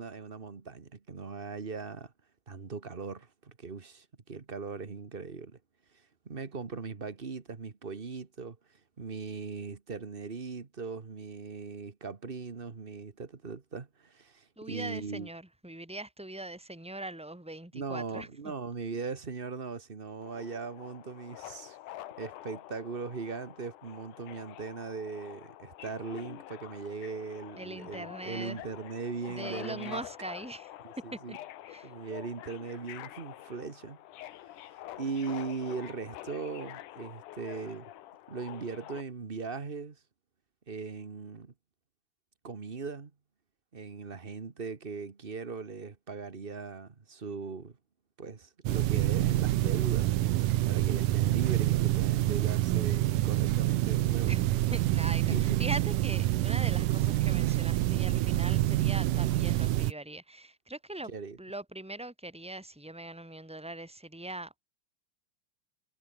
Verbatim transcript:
en una montaña, que no haya tanto calor, porque uy, aquí el calor es increíble. Me compro mis vaquitas, mis pollitos, mis terneritos, mis caprinos, mis ta ta ta ta. ta, Tu vida de Y señor. Vivirías tu vida de señor a los veinticuatro. no, no, mi vida de señor no, sino allá monto mis espectáculos gigantes, monto mi antena de Starlink para que me llegue El el, el- el internet internet bien de de Elon Elon Musk Musk. ahí. Sí, sí, sí. Que me llegue el internet bien fu- flecha. Y el resto, este, lo invierto en viajes, en comida, en la gente que quiero, les pagaría su, pues, lo que deben, las deudas, para que ya estén libres y que puedan endeudarse correctamente de nuevo. Ay, no. Fíjate que una de las cosas que mencionaste y al final sería también lo que yo haría. Creo que lo, ¿Qué harías? lo primero que haría si yo me gano un millón de dólares sería